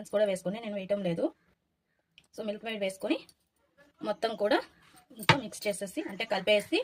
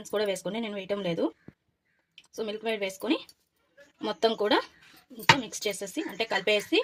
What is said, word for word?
కూడా వేసుకొని నేను వేయటం లేదు. సో మిల్క్ వైట్ వేసుకొని మొత్తం కూడా ఇంకా మిక్స్ చేసేసి అంటే కలిపేసి